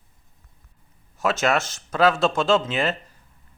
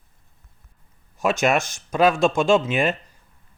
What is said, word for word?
Chociaż prawdopodobnie